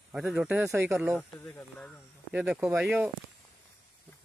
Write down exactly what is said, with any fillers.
अच्छा जोटे से सही कर लो। ये देखो भाई,